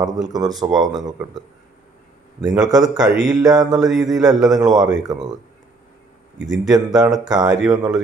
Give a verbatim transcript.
മാറി നിൽക്കുന്നൊരു സ്വഭാവം നിങ്ങൾക്കുണ്ട്. നിങ്ങൾക്കത് കഴിയില്ല എന്നുള്ള രീതിയിലല്ല നിങ്ങൾ മാറി നിൽക്കുന്നത്. ഇതിൻ്റെ എന്താണ് കാര്യം എന്നുള്ള